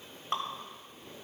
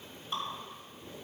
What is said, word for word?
(no speech)